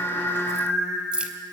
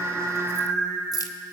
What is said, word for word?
(no speech)